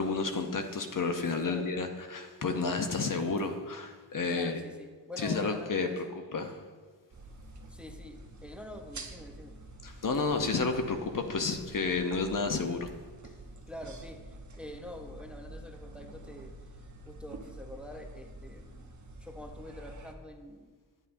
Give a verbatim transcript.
algunos contactos, pero al final del día, pues nada está seguro. Eh, sí es algo que preocupa. Sí, sí. Eh, no, no, entiendo, entiendo. No, no, no, sí es algo que preocupa, pues que no es nada seguro. Claro, sí. Eh, no, bueno, hablando de eso de los contactos, te justo quise acordar, este, yo cuando estuve trabajando en